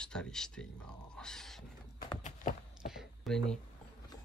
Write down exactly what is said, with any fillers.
したりしています。これに